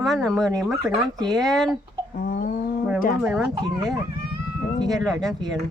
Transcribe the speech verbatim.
มันน่ะมื้อนี้มันเป็นวันศีลอืมมื้อนี้มันเป็นวันศีลเด้สิเฮ็ดแล้วจังซี่